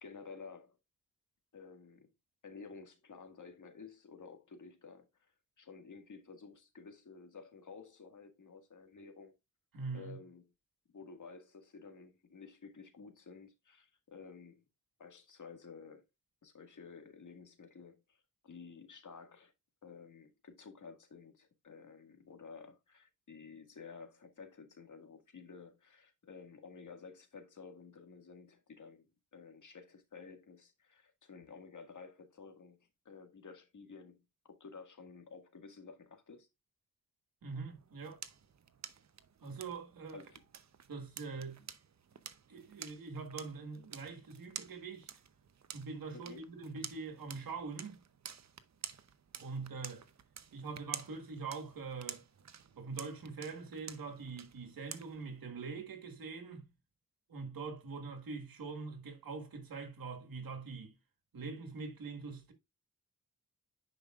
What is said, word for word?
genereller ähm, Ernährungsplan, sag ich mal, ist oder ob du dich da schon irgendwie versuchst, gewisse Sachen rauszuhalten aus der Ernährung, Mhm. ähm, wo du weißt, dass sie dann nicht wirklich gut sind. Ähm, beispielsweise solche Lebensmittel, die stark ähm, gezuckert sind ähm, oder die sehr verfettet sind, also wo viele ähm, Omega sechs Fettsäuren drin sind, die dann äh, ein schlechtes Verhältnis zu den Omega drei Fettsäuren äh, widerspiegeln, ob du da schon auf gewisse Sachen achtest. Mhm. Ja. Also, äh, Also, das, äh, ich, ich habe dann ein leichtes Übergewicht und bin da schon mhm, wieder ein bisschen am Schauen. Und äh, ich hatte da kürzlich auch äh, auf dem deutschen Fernsehen da die, die Sendungen mit dem Lege gesehen. Und dort wurde natürlich schon aufgezeigt, wie da die Lebensmittelindustrie